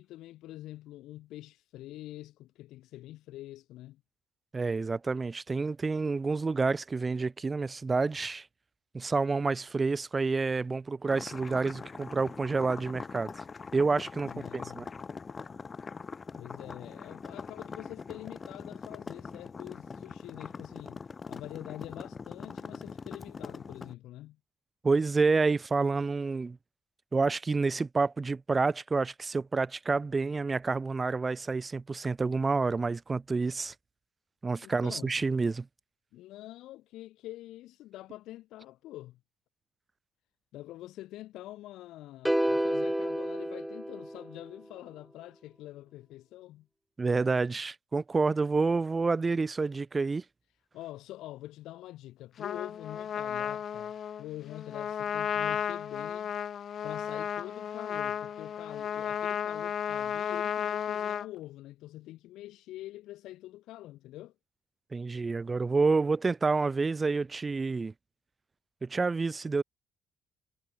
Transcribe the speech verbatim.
também, por exemplo, um peixe fresco, porque tem que ser bem fresco, né? É, exatamente. Tem, tem alguns lugares que vende aqui na minha cidade. Um salmão mais fresco, aí é bom procurar esses lugares do que comprar o congelado de mercado. Eu acho que não compensa, né? Pois é, a- acaba que você fica limitado a fazer certos sushis, né? Tipo assim, a variedade é bastante, mas você fica limitado, por exemplo, né? Pois é, aí falando. Eu acho que nesse papo de prática, eu acho que se eu praticar bem, a minha carbonara vai sair cem por cento alguma hora, mas enquanto isso, vamos ficar no Então, sushi mesmo. não, que que é isso? Dá pra tentar, pô. Dá pra você tentar uma para fazer a carbonara e vai tentando, sabe? Já ouviu falar da prática que leva à perfeição? Verdade. Concordo, eu vou, vou aderir sua dica aí. Ó, só, ó, vou te dar uma dica. Pro ovo não talhar, cara. Pro ovo não talhar, você tem que mexer bem pra sair todo o calor, porque o calor, o- aquele calor que tá ali, ele que vai cozinhar o ovo, né? Então você tem que mexer ele pra sair todo o calor, entendeu? Entendi. Agora eu vou, vou tentar uma vez, aí eu te, eu te aviso se deu